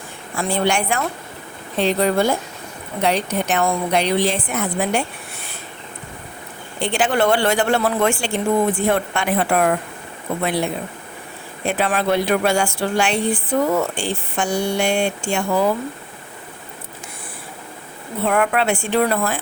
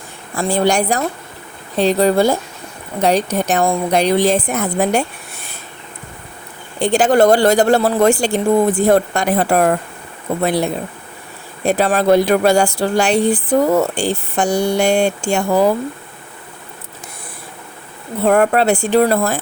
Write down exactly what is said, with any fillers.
আমি ওলাই যাওঁ হেৰি কৰিবলৈ গাড়ীত তেওঁ গাড়ী উলিয়াইছে হাজবেণ্ডে এইকেইটাকো লগত লৈ যাবলৈ মন গৈছিলে কিন্তু যিহে উৎপাত ইহঁতৰ ক'বই নালাগে আৰু এইটো আমাৰ গলিটোৰ পৰা জাষ্ট ওলাই আহিছোঁ এইফালে এতিয়া হ'ম ঘৰৰ পৰা বেছি দূৰ নহয়